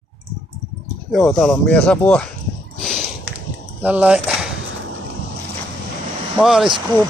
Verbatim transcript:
Joo, täällä on miesapua. Tällä maaliskuun